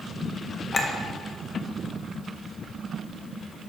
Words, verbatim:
(no speech)